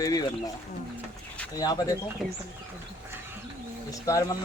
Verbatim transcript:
भी बनना है। तो यहाँ पर देखो इस बार